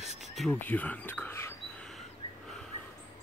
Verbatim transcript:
Jest drugi wędkarz.